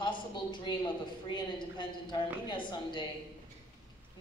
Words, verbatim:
possible dream of a free and independent Armenia someday